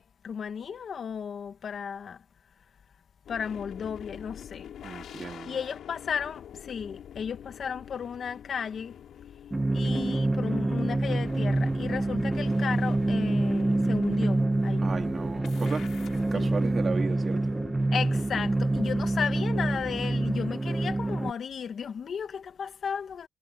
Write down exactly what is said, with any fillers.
Rumanía o para, para Moldovia, no sé. Y ellos pasaron, sí, ellos pasaron por una calle y por una calle de tierra y resulta que el carro eh, se hundió ahí. Ay, no, cosas casuales de la vida, ¿cierto? Exacto, y yo no sabía nada de él, yo me quería como morir, Dios mío, ¿qué está pasando?